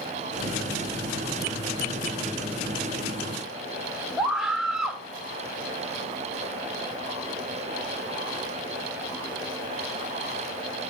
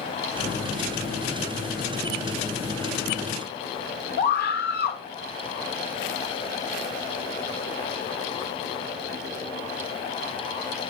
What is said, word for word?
(no speech)